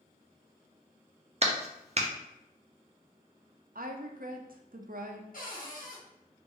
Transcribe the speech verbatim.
I regret the bribe.